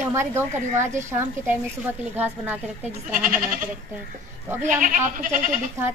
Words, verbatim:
हमारे गांव का रिवाज है, शाम के टाइम में सुबह के लिए घास बना के रखते हैं, जिस तरह हम बना के रखते हैं। तो अभी हम आपको चल के दिखाते